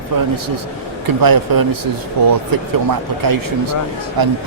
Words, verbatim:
Furnaces, conveyor furnaces for thick film applications, right. and